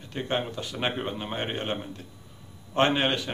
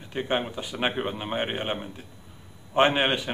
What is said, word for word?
Että ikään kuin tässä näkyvät nämä eri elementit. Aineellisen